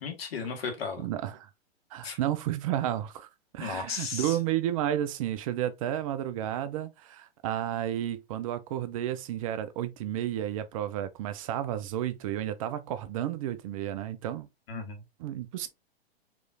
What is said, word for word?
Mentira, não foi pra aula. Não, não fui pra aula. Nossa. Dormi demais, assim, eu estudei até madrugada. Aí, quando eu acordei, assim, já era oito e meia e a prova começava às oito e eu ainda estava acordando de oito e meia, né? Então, Uhum. impossível.